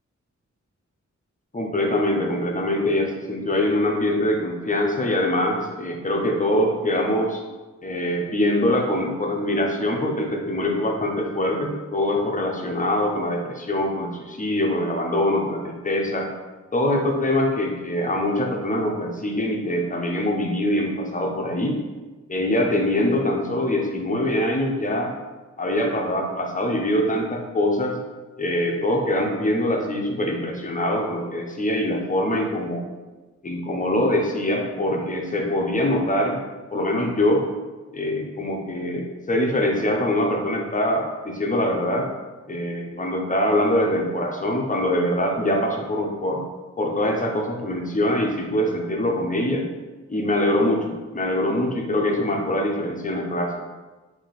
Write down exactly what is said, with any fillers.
Completamente, completamente. Ella se sintió ahí en un ambiente de confianza y además eh, creo que todos quedamos eh, viéndola con, con admiración porque el testimonio fue bastante fuerte. Todo esto relacionado con la depresión, con el suicidio, con el abandono, con la tristeza. Todos estos temas que, que a muchas personas nos persiguen y que también hemos vivido y hemos pasado por ahí. Ella teniendo tan solo diecinueve años ya había pa- pasado y vivido tantas cosas. Eh, todos quedamos viéndola así súper impresionados con lo que decía y la forma en cómo, en cómo lo decía, porque se podía notar, por lo menos yo, eh, como que sé diferenciar cuando una persona está diciendo la verdad, eh, cuando está hablando desde el corazón, cuando de verdad ya pasó por, por, por todas esas cosas que menciona y sí pude sentirlo con ella y me alegró mucho, me alegró mucho y creo que eso marcó la diferencia en la clase.